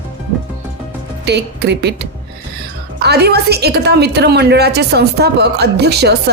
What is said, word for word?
take repeat आदिवासी एकता मित्र मंडळाचे संस्थापक अध्यक्ष